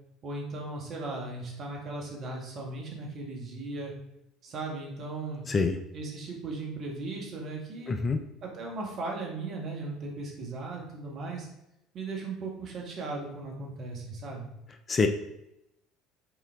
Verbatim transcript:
ou então, sei lá, a gente tá naquela cidade somente naquele dia, sabe. Então, Sei. esses tipos de imprevisto, né, que Uhum. até é uma falha minha, né, de não ter pesquisado e tudo mais, me deixa um pouco chateado quando acontecem, sabe. Sei.